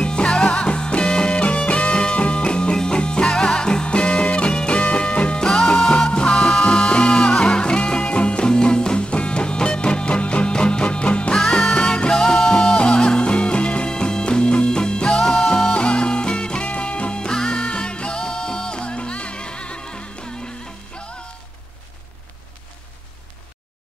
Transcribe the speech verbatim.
(no speech)